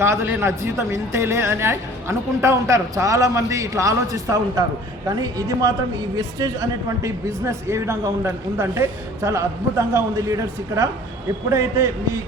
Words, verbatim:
కాదులే నా జీవితం ఇంతేలే అని అనుకుంటూ ఉంటారు, చాలామంది ఇట్లా ఆలోచిస్తూ ఉంటారు. కానీ ఇది మాత్రం ఈ వెస్టేజ్ అనేటువంటి బిజినెస్ ఏ విధంగా ఉంద ఉందంటే చాలా అద్భుతంగా ఉంది లీడర్స్. ఇక్కడ ఎప్పుడైతే మీ